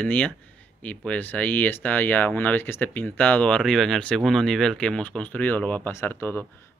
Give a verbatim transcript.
tenía. Y pues ahí está, ya una vez que esté pintado arriba en el segundo nivel que hemos construido, lo va a pasar todo